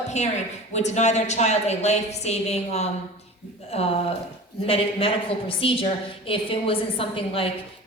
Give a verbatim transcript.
parent would deny their child a life-saving um, uh, med medical procedure if it wasn't something like